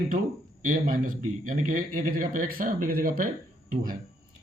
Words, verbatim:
Into ए minus B, यानी कि ए की जगह पे एक्स है और बी की जगह पे टू है।